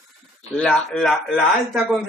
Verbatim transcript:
La, la, la alta concentración